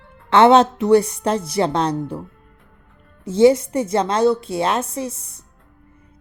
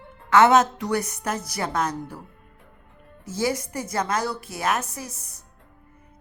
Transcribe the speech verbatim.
Abba, tú estás llamando. Y este llamado que haces